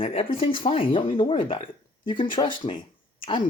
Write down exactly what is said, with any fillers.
Everything's fine. You don't need to worry about it. You can trust me. I'm